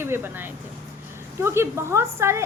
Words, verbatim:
हुए बनाए थे, क्योंकि बहुत सारे